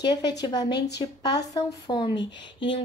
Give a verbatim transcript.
que efetivamente passam fome em um